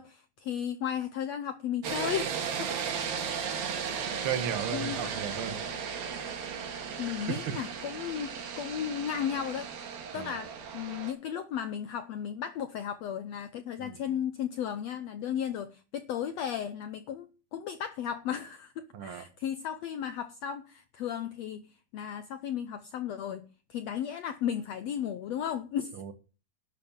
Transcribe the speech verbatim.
Thì ngoài thời gian học thì mình chơi. Chơi nhiều hơn, học nhiều hơn. Mình nghĩ là cũng cũng ngang nhau đấy. Tức Ừ. là ừ, những cái lúc mà mình học là mình bắt buộc phải học rồi, là cái thời Ừ. gian trên trên trường nhá, là đương nhiên rồi. Với tối về là mình cũng cũng bị bắt phải học mà. À, Thì sau khi mà học xong, thường thì là sau khi mình học xong rồi thì đáng nhẽ là mình phải đi ngủ đúng không? đúng.